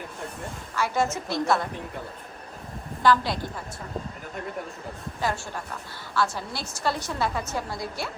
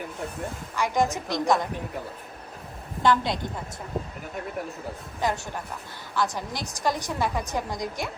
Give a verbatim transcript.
থাকবে আর এটা আছে পিঙ্ক কালার পিঙ্ক কালার দামটা একই থাকছে এটা থাকবে তেরোশো টাকা তেরোশো টাকা আচ্ছা নেক্সট কালেকশন দেখাচ্ছি আপনাদেরকে